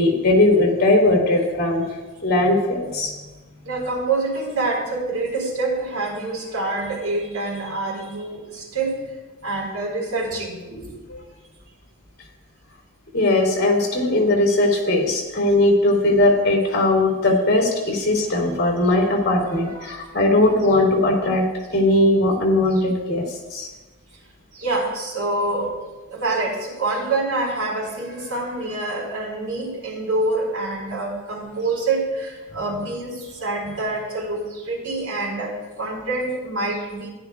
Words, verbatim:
Deliver- diverted from landfills. Yeah, compositing, that's a great step. Have you started it and are you still and uh, researching? Yes, I'm still in the research phase. I need to figure it out the best system for my apartment. I don't want to attract any unwanted guests. Yeah, so valid. So Concon, I have uh, seen some near uh, neat indoor and uh, composite uh, beans set that uh, look pretty and uh, content might be